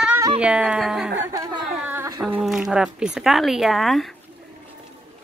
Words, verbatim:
Iya. Hmm, rapi sekali ya.